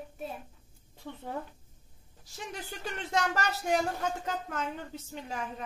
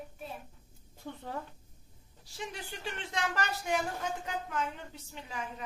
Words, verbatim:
Tuzu. Şimdi sütümüzden başlayalım. Hadi katma Aynur. Bismillahirrahmanirrahim.